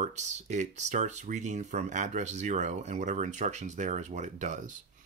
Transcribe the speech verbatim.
It starts reading from address zero, and whatever instructions there is what it does.